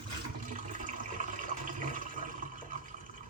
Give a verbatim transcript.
(no speech)